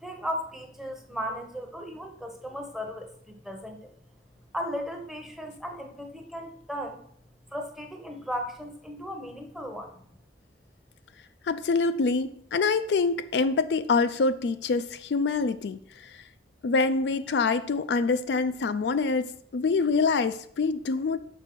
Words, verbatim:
Think of teachers, managers, or even customer service, it doesn't it? A little patience and empathy can turn frustrating interactions into a meaningful one. Absolutely. And I think empathy also teaches humility. When we try to understand someone else, we realize we don't